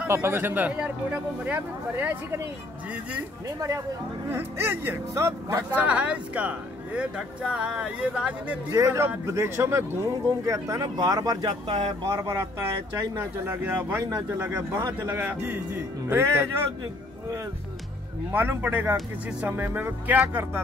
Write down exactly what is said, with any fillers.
ਪਾਪਾ ਗੁਸ਼ਨ ਦਾ ਯਾਰ ਕੋੜਾ ਕੋ ਮਰਿਆ ਵੀ ਮਰਿਆ ਸੀ ਕਿ ਨਹੀਂ जी जी नहीं मरिया कोई ये सब ढक्चा है इसका ये ढक्चा है ये राजनीति ये जो विदेशों में घूम घूम के आता है ना बार बार जाता है बार बार आता है चाइना चला गया वाइना चला गया वहाँ चला गया जी जी ये जो मालूम पड़ेगा किसी समय में वो क्या करता